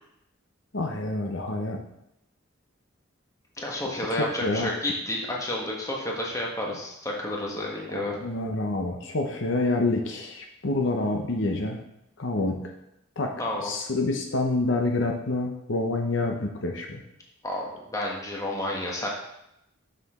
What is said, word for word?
Aynen öyle. Hani Ya Sofya'da çok yapacak bir şey yok. Gittik, açıldık. Sofya'da şey yaparız. Takılırız öyle gibi. aynen öyle abi. Sofya'ya geldik. Buradan abi bir gece kalmadık. Tak. Tamam. Sırbistan, Belgrad mı? Romanya, Bükreş mi? Abi bence Romanya sen.